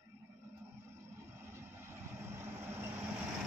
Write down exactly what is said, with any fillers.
(no speech)